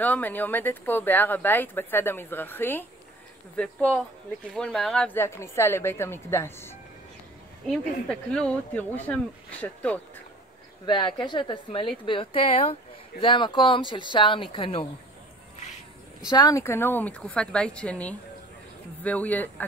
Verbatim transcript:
היום אני עומדת פה בהר הבית בצד המזרחי, ופה לכיוון מערב זה הכניסה לבית המקדש. אם תסתכלו תראו שם קשתות, והקשת השמאלית ביותר זה המקום של שער ניקנור. שער ניקנור הוא מתקופת בית שני, והוא